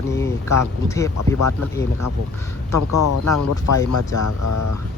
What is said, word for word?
นี่กลางกรุงเทพอภิวัตรนั่นเองนะครับผมต้อมก็นั่งรถไฟมาจาก